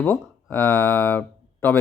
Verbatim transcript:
টবে